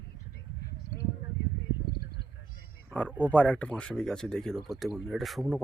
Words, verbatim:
আর ওপার একটা পাঁচশো বিঘা আছে, দেখিয়ে দেবো প্রত্যেক বন্ধু। এটা শুকনো